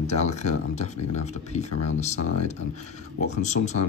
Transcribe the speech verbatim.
delicate. I'm definitely going to have to peek around the side, and what can sometimes